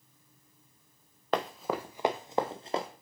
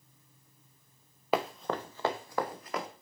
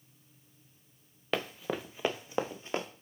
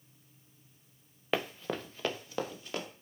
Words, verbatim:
(no speech)